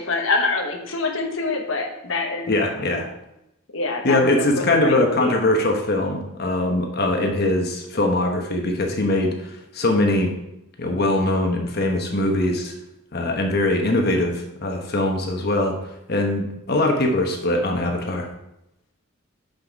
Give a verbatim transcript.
but I'm not really too much into it, but that is, yeah, yeah. Yeah, yeah, it's it's kind of a controversial film um, uh, in his filmography because he made so many you know, well-known and famous movies uh, and very innovative uh, films as well. And a lot of people are split on Avatar.